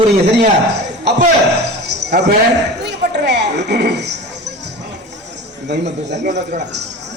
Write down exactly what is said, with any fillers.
சரியா? அப்ப அப்ப